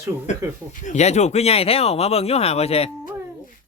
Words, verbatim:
สูงยายถูกคือใหญ่แท้ออกมาเบิ่งอยู่หาบ่เช่